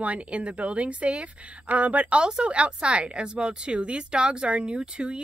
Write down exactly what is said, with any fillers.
one in the building safe, uh, but also outside as well too. These dogs are new to you.